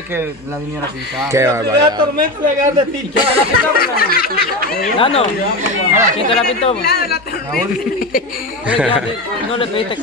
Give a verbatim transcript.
Que la viniera a pintar. Qué barbaridad. Tormenta le agarra de tinta. No, no. ¿Quién te la pintó? No le pediste